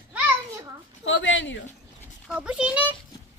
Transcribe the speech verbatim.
我变你了，我不信呢。